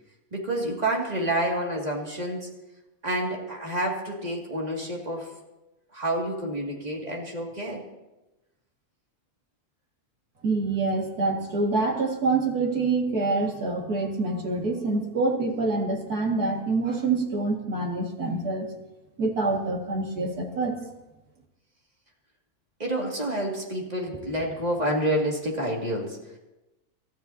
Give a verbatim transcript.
because you can't rely on assumptions and have to take ownership of how you communicate and show care. Yes, that's true. That responsibility cares uh, creates maturity since both people understand that emotions don't manage themselves without the conscious efforts. It also helps people let go of unrealistic ideals